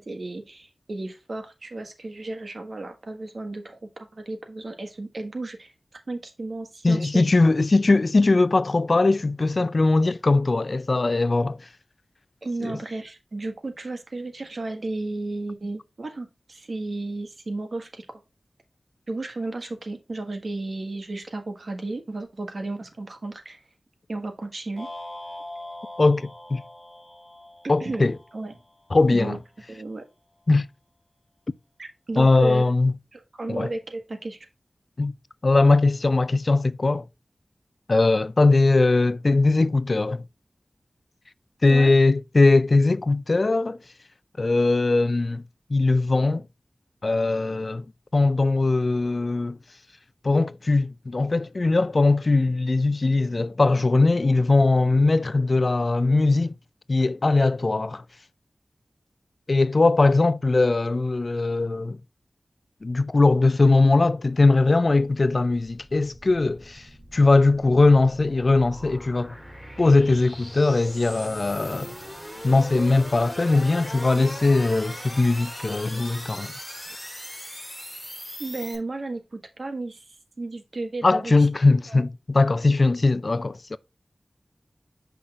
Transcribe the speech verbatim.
elle est il est fort, tu vois ce que je veux dire? Genre voilà, pas besoin de trop parler, pas besoin elle se elle bouge tranquillement, Si, si tu veux, silencieusement. si tu, si tu veux pas trop parler, tu peux simplement dire comme toi. Et ça, et voilà. C'est- Non, bref, du coup, tu vois ce que je veux dire? Genre, elle est... Voilà, c'est c'est mon reflet, quoi. Du coup, je serais même pas choquée. Genre, je vais, je vais juste la regarder, on va regarder, on va se comprendre, et on va continuer. Ok, ok, Ouais, trop donc, bien. euh, ouais. Donc, euh, Euh, je prends moi ouais. avec ta question. Là, ma question, ma question, c'est quoi? Euh, t'as des, euh, t'es- des écouteurs. Ouais. Tes, tes, tes écouteurs, euh, ils vont euh, pendant, euh, pendant que tu, en fait, une heure pendant que tu les utilises par journée, ils vont mettre de la musique qui est aléatoire. Et toi, par exemple, euh, le- du coup, lors de ce moment-là, t- t'aimerais vraiment écouter de la musique. Est-ce que tu vas du coup renoncer, y renoncer et tu vas poser tes écouteurs et dire euh, non, c'est même pas la peine, ou bien tu vas laisser euh, cette musique euh, jouer quand même. Ben, moi, j'en écoute pas, mais si je devais être Ah, tu... avec... D'accord, si tu... Si, d'accord, si-